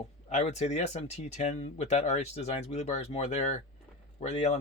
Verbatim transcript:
I would say the S M T ten with that R H Designs wheelie bar is more there, where the L M